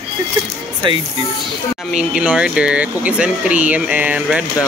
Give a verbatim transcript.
Side dish. Aming in order cookies and cream and red velvet.